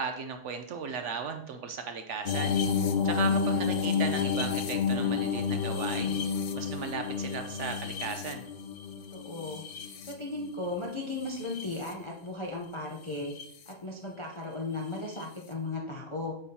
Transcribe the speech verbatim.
Bahagi ng kwento o larawan tungkol sa kalikasan. Tsaka kapag nakikita ng ibang epekto ng maliliit na gawain, mas lumalapit sila sa kalikasan. Oo. Sa tingin ko, magiging mas luntian at buhay ang parke at mas magkakaroon ng malasakit ang mga tao.